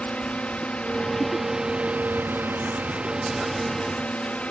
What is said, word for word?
(no speech)